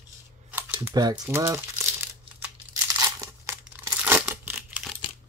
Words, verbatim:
Two packs left.